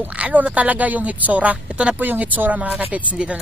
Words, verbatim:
Kung ano na talaga yung Hipsora. Ito na po yung Hipsora mga katits. Hindi na